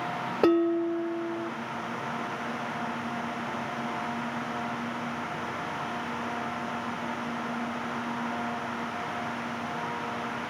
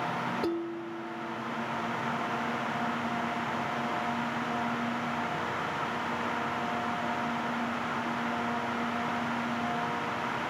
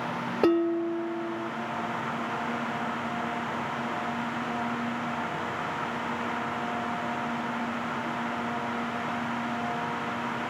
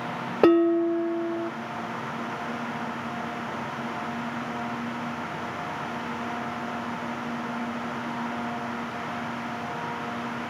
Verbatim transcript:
(no speech)